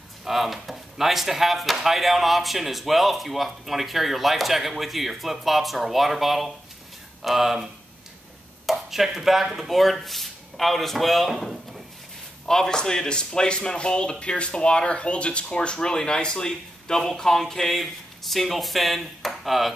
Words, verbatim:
Um, nice to have the tie-down option as well if you want to carry your life jacket with you, your flip-flops, or a water bottle. Um, check the back of the board out as well. Obviously a displacement hole to pierce the water, holds its course really nicely. Double concave, single fin, uh,